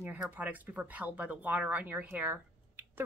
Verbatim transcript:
your hair products be repelled by the water on your hair. The